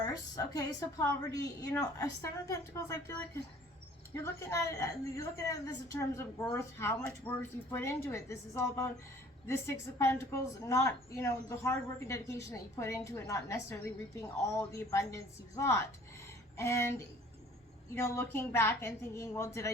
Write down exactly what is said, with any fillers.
First, okay, so poverty, you know, a Seven of Pentacles, I feel like you're looking at it, you're looking at this in terms of worth, how much worth you put into it. This is all about the Six of Pentacles, not, you know, the hard work and dedication that you put into it, not necessarily reaping all the abundance you thought. And, you know, looking back and thinking, well, did I